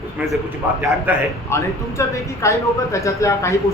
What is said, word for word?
उसमें से कुछ बात जानता है आणि तुमच्यापैकी काही लोक त्याच्यातल्या काही